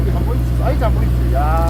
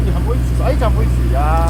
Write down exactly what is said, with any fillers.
안 보이지? 사이즈 안 보이지? 야.